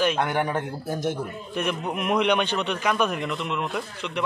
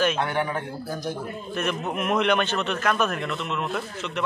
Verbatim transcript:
আমি রান্নাটাকে খুব এনজয় করি। তো যে মহিলা মানুষের মতো কান্তাছেন কেন নতুন বউর মতো চোখ